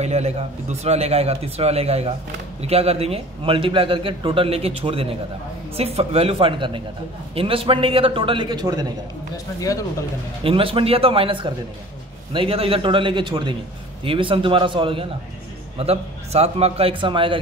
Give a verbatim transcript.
पहले लेगा, फिर दूसरा लेगा आएगा, तीसरा लेगा आएगा, फिर क्या कर देंगे मल्टीप्लाई करके टोटल लेके छोड़ देने का था, सिर्फ वैल्यू फाइंड करने का था। इन्वेस्टमेंट नहीं दिया तो टोटल लेके छोड़ देने का, इन्वेस्टमेंट दिया तो टोटल करने का, इन्वेस्टमेंट दिया तो माइनस कर देने का, नहीं दिया तो इधर टोटल लेके छोड़ देंगे। ये भी सम तुम्हारा सॉल्व हो गया ना, मतलब सात मार्क का एक सम आएगा।